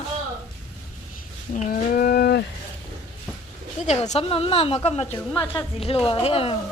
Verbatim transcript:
Ừ. Thế thì có sắm mắm mà có mà trưởng mà chắc gì lùa thế à.